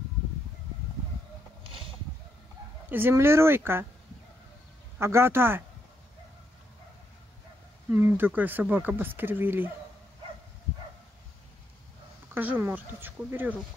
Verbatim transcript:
Землеройка. Агата. М-м, такая собака Баскервилей. Покажи мордочку, бери руку.